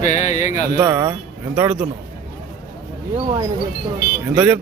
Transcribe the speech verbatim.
ఏం కాదు. ఎంత ఎంత అడుగుతున్నావు? ఎంత చెప్తున్నావు?